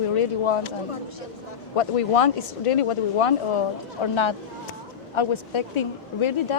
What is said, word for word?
We really want, and what we want is really what we want, or or not. Are we expecting really that?